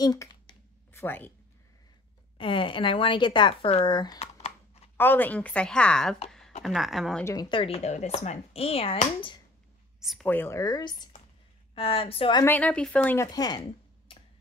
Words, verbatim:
ink flight. Uh, and I want to get that for all the inks I have. I'm not, I'm only doing thirty though this month. And spoilers. Um, so I might not be filling a pen.